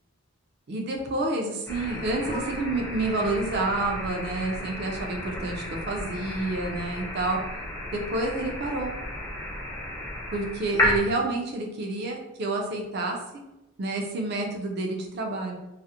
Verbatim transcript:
E depois, assim, antes ele sempre me me valorizava, né, sempre achava importante o que eu fazia, né, e tal. Depois ele parou, porque ele realmente ele queria que eu aceitasse, né, esse método dele de trabalho.